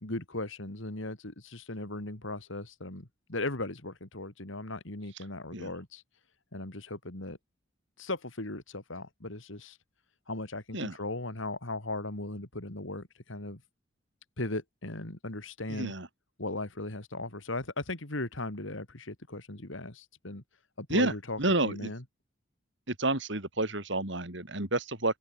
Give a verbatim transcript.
good questions. And yeah, it's it's just a never-ending process that I'm that everybody's working towards. You know, I'm not unique in that Yeah. regards, and I'm just hoping that stuff will figure itself out. But it's just how much I can Yeah. control and how how hard I'm willing to put in the work to kind of pivot and understand Yeah. what life really has to offer. So I, th- I thank you for your time today. I appreciate the questions you've asked. It's been a Yeah. pleasure talking No, no, to you, it's man. it's honestly the pleasure is all mine, and, and best of luck